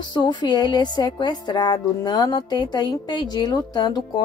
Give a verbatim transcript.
Suf ele é sequestrado. Nana tenta impedir lutando contra